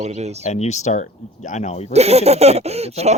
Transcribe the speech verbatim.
what it is. And you start, I know, we're thinking of the same thing. It's okay.